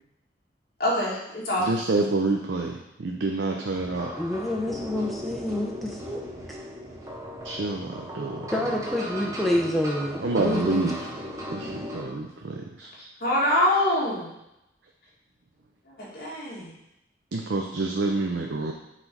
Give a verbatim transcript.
Okay, it's off. Disable replay. You did not turn it off. Girl, that's what I'm saying. What the fuck? Chill out, dude. Try to put replays on. I'm about to leave. Replays. Hold on. God dang. You supposed to just let me make a room.